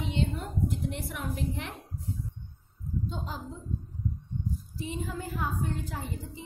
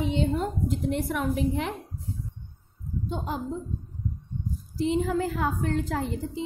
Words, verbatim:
ये हाँ जितने सराउंडिंग है। तो अब तीन हमें हाफ फील्ड चाहिए थे, तीन